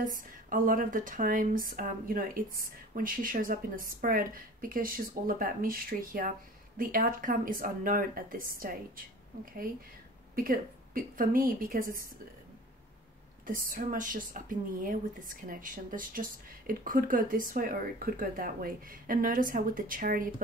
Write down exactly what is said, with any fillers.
A lot of the times, um, you know, it's when she shows up in a spread, because she's all about mystery here, the outcome is unknown at this stage, okay? Because for me, because it's there's so much just up in the air with this connection. There's just, it could go this way or it could go that way. And notice how with the Chariot,